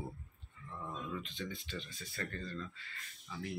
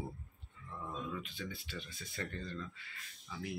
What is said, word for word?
Rutuja mister से सगळेजण आम्ही